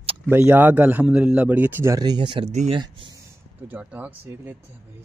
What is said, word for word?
भाई आग अल्हम्दुलिल्लाह बड़ी अच्छी जल रही है, सर्दी है तो जाटा आग सेक लेते हैं भाई।